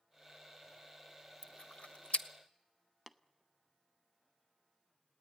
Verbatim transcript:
(no speech)